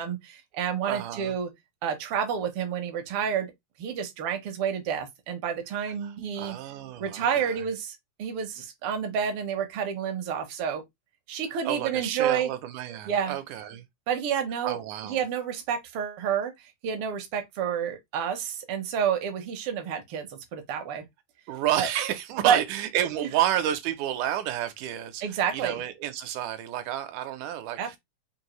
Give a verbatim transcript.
um, and wanted Uh-huh. to, uh, travel with him when he retired. He just drank his way to death, and by the time he Oh, retired, he okay. was he was on the bed and they were cutting limbs off, so she couldn't Oh, even like a shell enjoy of the man. Yeah, Okay. but he had Oh, no he wow. had no respect for her, he had no respect for us, and so it wa he shouldn't have had kids, let's put it that way. Right, But but right, and w why are those people allowed to have kids, you know, Exactly. in in society? Like, I I don't know, like Yep.